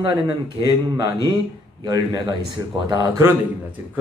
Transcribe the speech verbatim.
순간에는 개만이 열매가 있을 거다. 그런 얘기입니다. 지금.